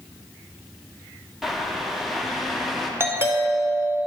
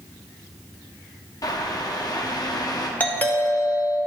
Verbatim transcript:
(no speech)